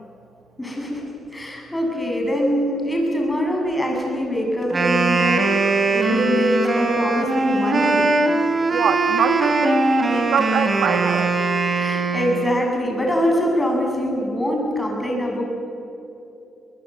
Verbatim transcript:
Okay, then if tomorrow we actually wake up thinking that a new age or promising Monday, What? Not to make wake up at five a m. exactly, but also promise you won't complain about